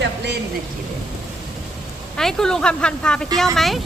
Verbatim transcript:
จะเล่นเนี่ยกี่เล่นให้คุณลุงคำพันธ์พาไปเที่ยวไหม